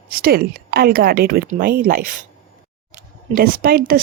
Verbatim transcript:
Still, I'll guard it with my life. Despite the